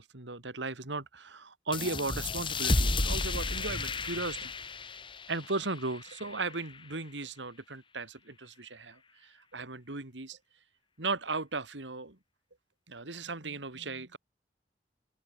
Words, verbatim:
in the, that life is not only about responsibility but also about enjoyment, curiosity, and personal growth. So I've been doing these, you know, different types of interests which I have. I have been doing these not out of, you know, uh, this is something, you know, which I